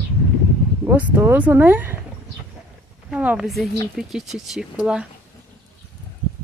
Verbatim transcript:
Gostoso, né? Olha lá o bezerrinho piquititico lá.